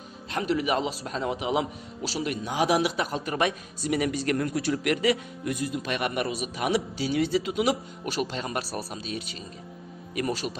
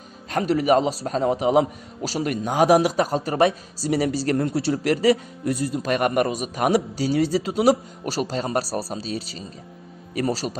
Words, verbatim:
Алхамдулилла, Аллах субхана ва тағалам ошондой надандыкта калтырбай сиз менен бизге мүмкүнчүлүк берди, өзүбүздүн пайгамбарыбызды таанып, динибизди тутунуп, ошол пайгамбар саллаллаху алейхи ва салламды ээрчигенге. Эми ошол